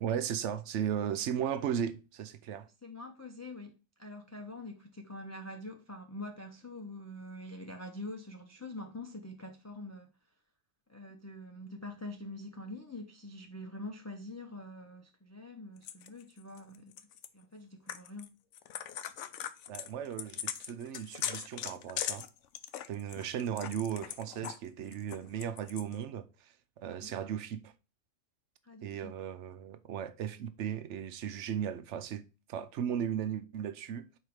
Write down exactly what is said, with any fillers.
Ouais, c'est ça. C'est euh, c'est moins imposé, ça c'est clair. C'est moins posé, oui. Alors qu'avant, on écoutait quand même la radio. Enfin, moi perso, euh, il y avait la radio, ce genre de choses. Maintenant, c'est des plateformes euh, de, de partage de musique en ligne. Et puis, je vais vraiment choisir euh, ce que j'aime, ce que je veux, tu vois. Et, et en fait, je découvre rien. Bah, moi, euh, je vais te donner une suggestion par rapport à ça. T'as une chaîne de radio euh, française qui a été élue euh, meilleure radio au monde. Euh, c'est Mhm. Radio F I P. Radio Et Flip. euh, ouais, F I P, et c'est juste génial. Enfin, c'est, enfin, tout le monde est unanime là-dessus.